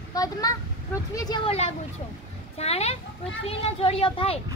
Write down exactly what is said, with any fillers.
કદમાં પૃથ્વી જેવો લાગુ છું, જાણે પૃથ્વીનો જોડિયો ભાઈ